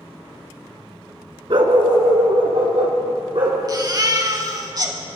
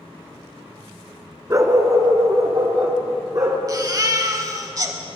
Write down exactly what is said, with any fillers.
(no speech)